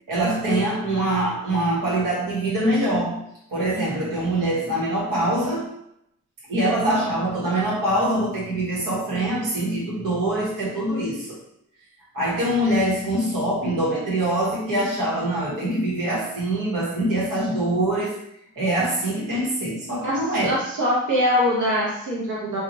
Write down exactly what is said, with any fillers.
elas tenham uma, uma qualidade de vida melhor. Por exemplo, eu tenho mulheres na menopausa e elas achavam que toda menopausa eu vou ter que viver sofrendo, sentindo dores, ter tudo isso. Aí tem mulheres com S O P, endometriose, que achavam, não, eu tenho que viver assim, vai sentir essas dores, é assim que tem que ser. Só que não é. A S O P é o da síndrome da